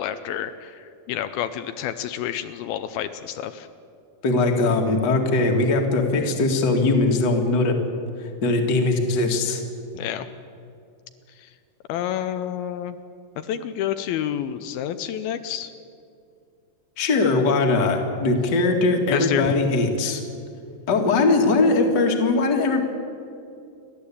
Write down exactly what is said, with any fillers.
after, you know, going through the tense situations of all the fights and stuff. Be like, um, okay, we have to fix this so humans don't know the know the demons exist. Yeah. Uh, I think we go to Zenitsu next. Sure, why not? The character everybody hates. Oh, why did why did it first? Why did ever?